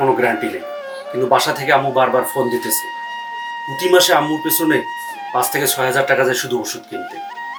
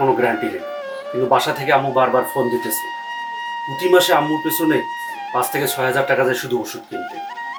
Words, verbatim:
কোনো গ্যারান্টি নেই। কিন্তু বাসা থেকে আম্মু বারবার ফোন দিতেছে, প্রতি মাসে আম্মুর পেছনে পাঁচ থেকে ছয় হাজার টাকা যায় শুধু ওষুধ কিনতে।